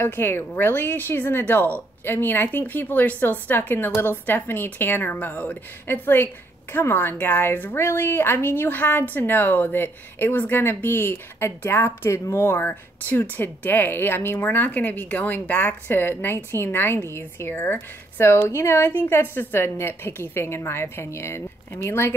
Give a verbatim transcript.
okay, really? She's an adult. I mean, I think people are still stuck in the little Stephanie Tanner mode. It's like, come on, guys, really? I mean, you had to know that it was going to be adapted more to today. I mean, we're not going to be going back to nineteen nineties here. So, you know, I think that's just a nitpicky thing in my opinion. I mean, like